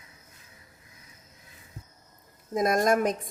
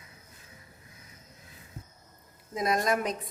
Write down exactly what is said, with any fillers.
இது நல்லா மிக்ஸ்